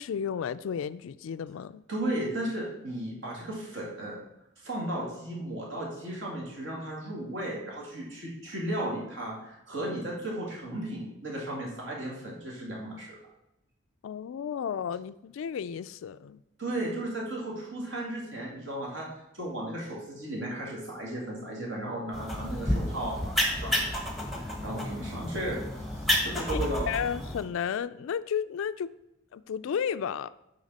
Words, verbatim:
是用来做盐焗鸡的吗？对，但是你把这个粉放到鸡，抹到鸡上面去，让它入味，然后去去去料理它，和你在最后成品那个上面撒一点粉，这是两码事了。哦，你是这个意思。对，就是在最后出餐之前，你知道吗？他就往那个手撕鸡里面开始撒一些粉，撒一些粉，然后拿拿那个手套把它抓起来，然后给你上。这就这个味道，哎，很难，那就那就不对吧？